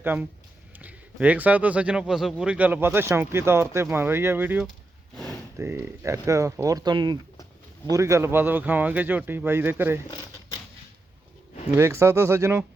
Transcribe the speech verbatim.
ਕੰਮ ਵੇਖ ਸਕਦੇ ਹੋ ਸੱਜਣੋ, ਪਸ਼ੂ ਪੂਰੀ ਗੱਲਬਾਤ ਹੈ, ਸ਼ੌਂਕੀ ਤੌਰ ਤੇ ਬਣ ਰਹੀ ਹੈ ਵੀਡੀਓ। ਤੇ ਇੱਕ ਹੋਰ ਤੁਹਾਨੂੰ ਪੂਰੀ ਗੱਲਬਾਤ ਵਿਖਾਵਾਂਗੇ ਝੋਟੀ ਬਾਈ ਦੇ ਘਰੇ। ਵੇਖ ਸਕਦੇ ਹੋ ਸੱਜਣੋ।